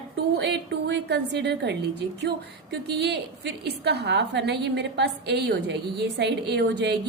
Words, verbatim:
To A to A consider कर लीजिए। क्यों? क्योंकि ये फिर इसका हाफ है ना, ये मेरे पास ए ही हो जाएगी, ये साइड ए हो जाएगी,